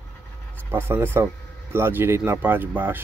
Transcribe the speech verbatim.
Passando essa lado direito na parte de baixo.